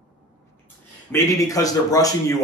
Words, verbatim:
Maybe because they're brushing you